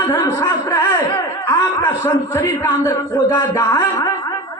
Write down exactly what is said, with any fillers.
धर्मशास्त्र है, आपका शरीर का अंदर खोदा जाए